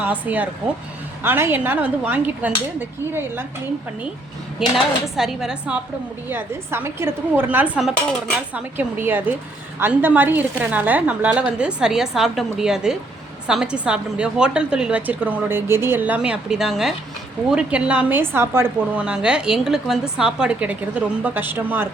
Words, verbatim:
ஆசையாக இருக்கும். ஆனால் என்னால் வந்து வாங்கிட்டு வந்து இந்த கீரையெல்லாம் க்ளீன் பண்ணி என்னால் வந்து சரிவர சாப்பிட முடியாது. சமைக்கிறதுக்கும் ஒரு நாள் சமைப்போம், ஒரு நாள் சமைக்க முடியாது. அந்த மாதிரி இருக்கிறனால நம்மளால் வந்து சரியாக சாப்பிட முடியாது, சமைச்சு சாப்பிட முடியாது. ஹோட்டல் தொழில் வச்சுருக்கிறவங்களுடைய கெதி எல்லாமே அப்படி தாங்க. ஊருக்கு எல்லாமே சாப்பாடு போடுவோம் நாங்கள். எங்களுக்கு வந்து சாப்பாடு கிடைக்கிறது ரொம்ப கஷ்டமாக இருக்கும்.